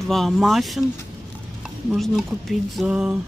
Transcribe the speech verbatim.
Два маффин можно купить за